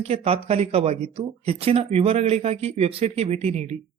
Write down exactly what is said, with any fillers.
ಸಂಖ್ಯೆ ತಾತ್ಕಾಲಿಕವಾಗಿತ್ತು. ಹೆಚ್ಚಿನ ವಿವರಗಳಿಗಾಗಿ ವೆಬ್ಸೈಟ್ಗೆ ಭೇಟಿ ನೀಡಿ.